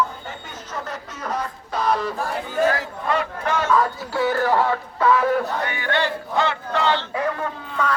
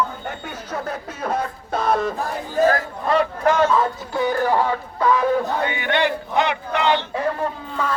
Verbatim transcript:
বিশ্বব্যাপী হরতাল, আজকের হরতাল, হরতাল